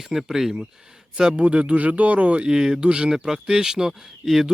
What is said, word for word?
їх не приймуть. Це буде дуже дорого і дуже непрактично. І